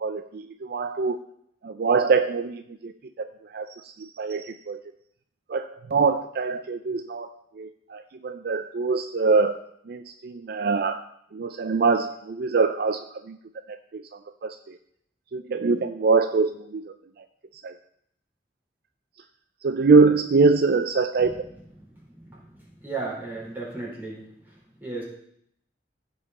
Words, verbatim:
quality. If you want to uh, watch that movie immediately, then you have to see pirated version. But no, the time changes. No, uh, even the, those uh, mainstream uh, you know cinemas movies are also coming to the Netflix on the first day, so you can you can watch those movies on the Netflix site. So do you experience uh, such type? Yeah, uh, definitely. Yes.